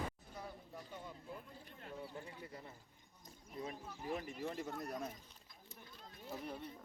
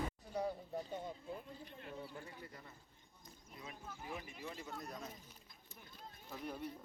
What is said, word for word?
भरने के लिए जाना है भिवंडी भिवंडी भिवंडी भरने जाना है अभी अभी